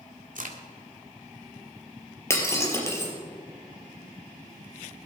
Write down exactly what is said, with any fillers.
(no speech)